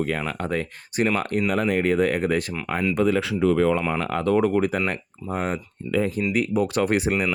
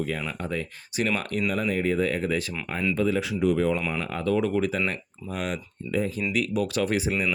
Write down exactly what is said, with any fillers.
ാണ് അതെ, സിനിമ ഇന്നലെ നേടിയത് ഏകദേശം അൻപത് ലക്ഷം രൂപയോളമാണ്. അതോടുകൂടി തന്നെ ഹിന്ദി ബോക്സ് ഓഫീസിൽ നിന്ന്